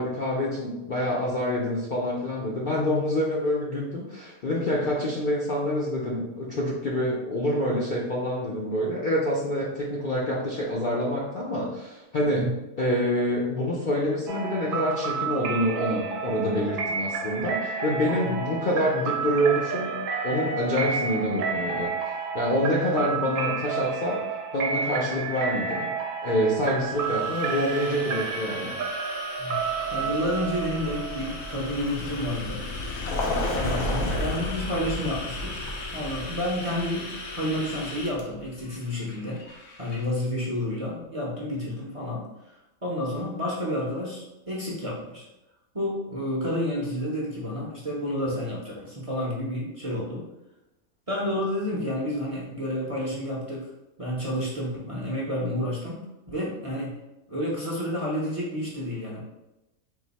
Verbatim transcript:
bir kahve için bayağı azar yediniz falan filan dedi. Ben de onun üzerine böyle bir güldüm. Dedim ki ya kaç yaşında insanlarız dedim. Çocuk gibi olur mu öyle şey falan dedim böyle. Evet aslında teknik olarak yaptığı şey azarlamaktı ama hani eee bunu söylemesinin bile ne kadar çirkin olduğunu ona orada belirttim aslında. Ve benim bu kadar dik duruyor oluşum onun acayip sinirine dokunuyordu. Yani o ne kadar bana taş atsa ben ona karşılık vermedim. Eee saygısızlık yaptım ve bunu önce bıraktı yani. Yıllar önce benim de bir kadın yöneticim vardı. Yani bir paylaşım yapmıştık. Yani ben kendi payına düşen şeyi yaptım eksiksiz bir şekilde. Hani nazır bir şuuruyla yaptım, bitirdim falan. Ondan sonra başka bir arkadaş eksik yapmış. Bu e, kadın yönetici de dedi ki bana işte bunu da sen yapacak mısın falan gibi bir şey oldu. Ben de orada dedim ki yani biz hani görev paylaşım yaptık. Ben çalıştım, hani emek verdim, uğraştım ve yani öyle kısa sürede halledecek bir iş de değil yani.